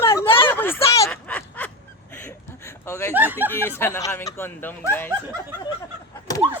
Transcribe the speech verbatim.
Ano? Buset! Okay, so tigisan na kaming kondom, guys.